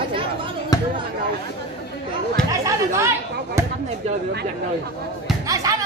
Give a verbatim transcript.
Tại sao được thôi? Có có tấm em chơi bị đâm dằn rồi.